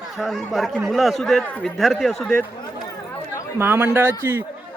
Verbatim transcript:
छान बारकी मुलं असू देत, विद्यार्थी असू देत, महामंडळाची